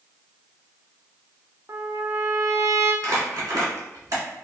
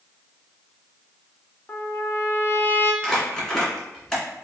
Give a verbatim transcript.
(no speech)